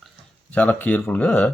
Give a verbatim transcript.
చాలా కేర్ఫుల్గా